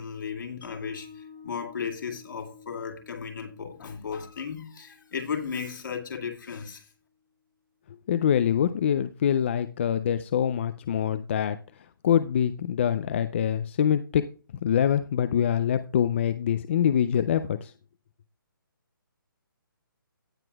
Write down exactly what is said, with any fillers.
living. I wish more places offered communal po- composting. It would make such a difference. It really would. It feel like uh, there's so much more that could be done at a symmetric level, but we are left to make these individual efforts.